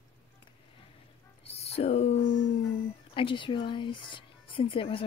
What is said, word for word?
So I just realized, since it was